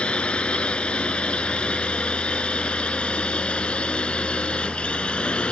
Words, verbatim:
(no speech)